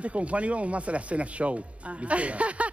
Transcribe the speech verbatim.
Con Juan íbamos más a la cena show.